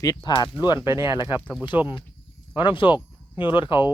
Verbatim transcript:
ผิดพลาดล้วนไปแน่แหละครับท่านผู้ชมเอาน้ำโศกนิ้วรถเขา